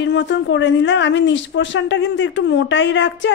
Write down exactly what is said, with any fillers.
এর মতন করে নিলাম। আমি নিচ পোর্শনটা কিন্তু একটু মোটাই রাখছি।